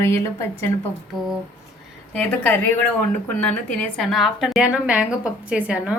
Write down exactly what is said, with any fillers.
రొయ్యలు పచ్చనిపప్పు, నేనైతే కర్రీ కూడా వండుకున్నాను, తినేసాను. ఆఫ్టర్ మధ్యాహ్నం మ్యాంగో పప్పు చేశాను.